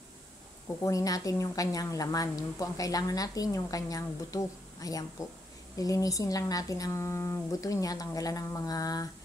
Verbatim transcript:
kukunin natin yung kanyang laman. Yun po ang kailangan natin, yung kanyang buto. Ayan po. Lilinisin lang natin ang buto niya, tanggalan ng mga